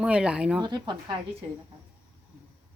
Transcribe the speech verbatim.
เมื่อยหลายเนาะให้ผ่อนคลายเฉยๆนะคะ